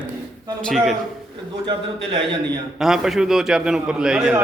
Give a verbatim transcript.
ਤੁਹਾਨੂੰ ਠੀਕ ਹੈ ਦੋ ਚਾਰ ਦਿਨ ਉੱਤੇ ਲੈ ਜਾਂਦੀਆਂ। ਹਾਂ ਪਸ਼ੂ ਦੋ ਚਾਰ ਦਿਨ ਉੱਪਰ ਲੈ ਜਾਂਦੇ।